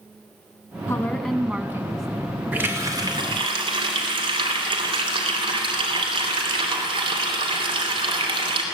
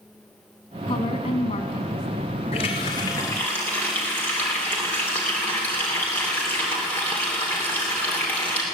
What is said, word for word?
Color and markings.